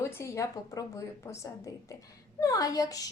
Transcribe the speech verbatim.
році я попробую посадити. Ну, а якщо